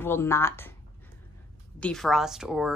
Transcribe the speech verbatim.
will not defrost or